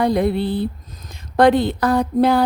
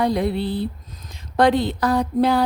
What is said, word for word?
परी आत्म्या